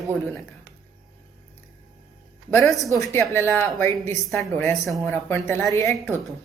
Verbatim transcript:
बोलू नका. बऱ्याच गोष्टी आपल्याला वाईट दिसतात डोळ्यासमोर, आपण त्याला रिॲक्ट होतो.